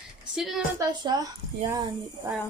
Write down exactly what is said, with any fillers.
Sino naman tayo siya? Yan, dito tayo.